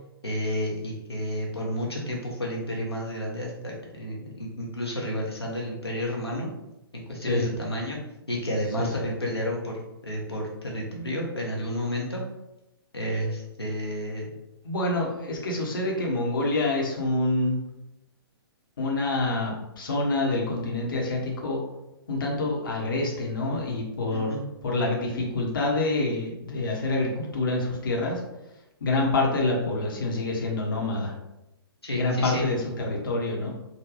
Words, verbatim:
eh, y que por mucho tiempo fue el imperio más grande, hasta eh, incluso rivalizando el Imperio Romano en cuestiones de Sí, tamaño, y que además sí, también pelearon por, eh, por territorio en algún momento. Este, Bueno, es que sucede que Mongolia es un, una zona del continente asiático un tanto agreste, ¿no? Y por, ujú, por la dificultad de, de hacer agricultura en sus tierras, gran parte de la población sigue siendo nómada y sí, gran sí, parte sí. de su territorio, ¿no?